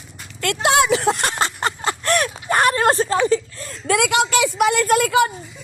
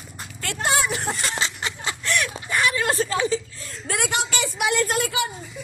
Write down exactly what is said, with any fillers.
Piton! Tari mo sa kali. Diri ka, guys, balik sa likod.